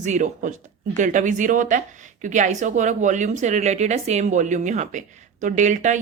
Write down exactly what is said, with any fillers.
zero हो जाता है, डेल्टा वी जीरो होता है क्योंकि आइसोकोरिक वॉल्यूम से रिलेटेड है, सेम वॉल्यूम यहाँ पे, तो डेल्टा